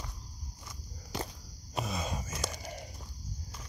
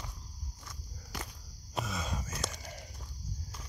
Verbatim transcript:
Oh, man.